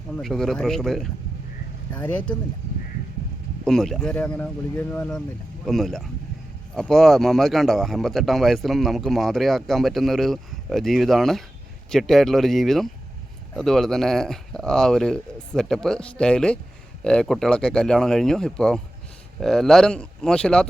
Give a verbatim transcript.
Sugar, pressure കാര്യമായിട്ടൊന്നുമില്ല, ഒന്നുമില്ല. ഇതുവരെ അങ്ങനെ ഗുളികയൊന്നുമില്ല, ഒന്നുമില്ല. അപ്പോൾ നമുക്ക് കണ്ടോ അമ്പത്തെട്ടാം വയസ്സിലും നമുക്ക് മാതൃകയാക്കാൻ പറ്റുന്നൊരു ജീവിതമാണ് ചിട്ടയായിട്ടുള്ളൊരു ജീവിതം. അതുപോലെ തന്നെ ആ ഒരു സെറ്റപ്പ് സ്റ്റൈല്. കുട്ടികളൊക്കെ കല്യാണം കഴിഞ്ഞു. ഇപ്പോൾ എല്ലാവരും മോശമില്ലാത്ത